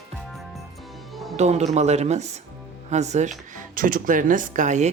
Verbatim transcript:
Dondurmalarımız hazır. Çocuklarınız gayet